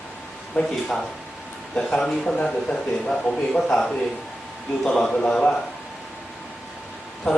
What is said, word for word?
ไม่กี่ครั้งแต่ครั้งนี้ค่อนข้างจะชัดเจนว่าผมเองก็ถามตัวเองอยู่ตลอดเวลาว่า